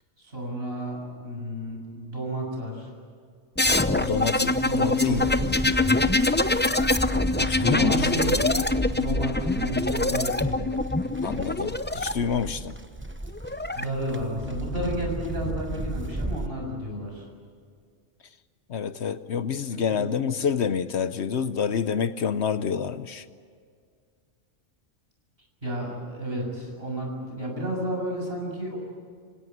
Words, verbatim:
Sonra hmm, domatar. Domates mi? Domates. Hiç duymamıştım. Darı var. Bu darı genelde biraz daha küçükmüş ama onlar da diyorlar. Evet evet. Yo, biz genelde mısır demeyi tercih ediyoruz. Darıyı demek ki onlar diyorlarmış. Ya evet onlar ya biraz daha böyle sanki